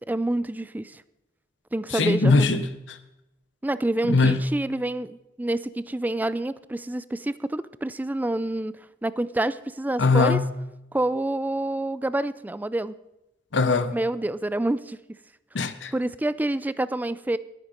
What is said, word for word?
É muito difícil. Tem que saber Sim, já mas, fazer. Não, é que ele vem um mas kit, ele vem. Nesse kit vem a linha que tu precisa específica, tudo que tu precisa no- na quantidade, tu precisa nas cores, aham, com o gabarito, né? O modelo. aham. Meu Deus, era muito difícil. Por isso que aquele dia que a tua mãe fez.